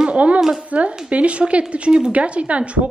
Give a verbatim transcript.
Olmaması beni şok etti çünkü bu gerçekten çok